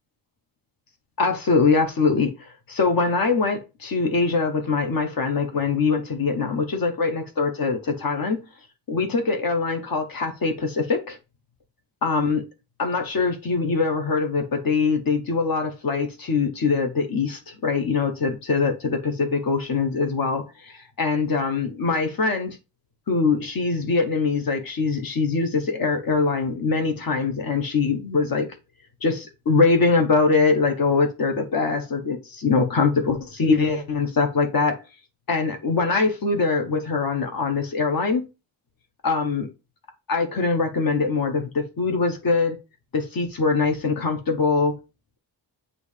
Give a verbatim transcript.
Absolutely, absolutely. So when I went to Asia with my my friend, like when we went to Vietnam, which is like right next door to to Thailand, we took an airline called Cathay Pacific. Um, I'm not sure if you you've ever heard of it, but they they do a lot of flights to to the the east, right? You know, to to the to the Pacific Ocean as, as well. And um, my friend, who she's Vietnamese, like she's she's used this air, airline many times, and she was like just raving about it, like oh, it's they're the best, like it's you know comfortable seating and stuff like that. And when I flew there with her on on this airline, um, I couldn't recommend it more. The the food was good, the seats were nice and comfortable.